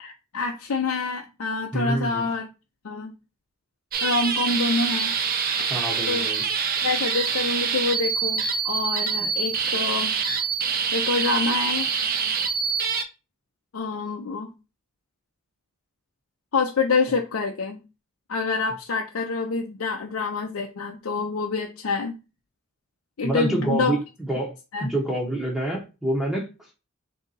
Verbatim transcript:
Action है, अ, हुँ, हुँ, थोड़ा-सा हुँ। अ, rom-com दोनों है। हाँ, तो बिल्कुल। मैं सजेस्ट करूँगी कि वो देखो। और एक एक और ड्रामा है, अ, वो हॉस्पिटलशिप करके। अगर आप स्टार्ट कर रहे हो अभी ड्रा ड्रामास देखना तो वो भी अच्छा है। ये मतलब जो डॉक गॉबल डॉक्यूमेंट्री गॉ बेस्ड है। जो गॉब्लिन है, वो मैंने